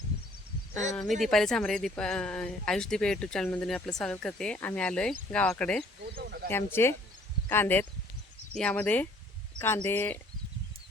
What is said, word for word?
मी Deepali Jhambare Deepa Ayush Deepa YouTube चॅनलमध्ये मी आपलं स्वागत करते. आम्ही आलो आहे गावाकडे. हे आमचे कांदे आहेत. यामध्ये कांदे